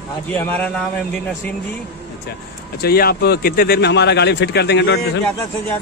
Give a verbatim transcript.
हाँ जी, हमारा नाम एमडी नसीम जी। अच्छा अच्छा, ये आप कितने देर में हमारा गाड़ी फिट कर देंगे? ज्यादा से ज्यादा